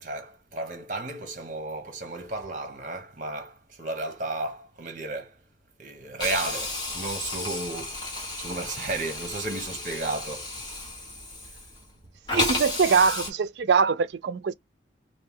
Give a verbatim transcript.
cioè, tra vent'anni possiamo, possiamo riparlarne, eh? Ma sulla realtà, come dire, eh, reale, non su, su una serie. Non so se mi sono spiegato. Sì, ti sei spiegato, ti sei spiegato perché comunque